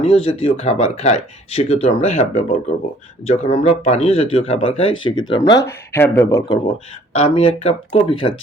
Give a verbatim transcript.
পানীয় জাতীয় খাবার খাই সেক্ষেত্রে আমরা হ্যাভ ব্যবহার করব। যখন আমরা পানীয় জাতীয় খাবার খাই সেক্ষেত্রে আমরা হ্যাভ ব্যবহার করব। আমি এক কাপ কফি খাচ্ছি।